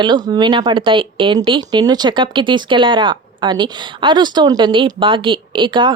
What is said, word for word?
వినపడతాయి. ఏంటి నిన్ను చెకప్కి తీసుకెళ్లారా అని అరుస్తూ ఉంటుంది భాగ్య. ఇక